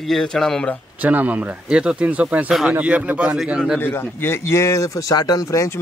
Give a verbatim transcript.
ये चना ममरा चना ममरा ये तो तीन सौ पैंसठ दिन अपने दुकान के अंदर। ये ये साटन फ्रेंच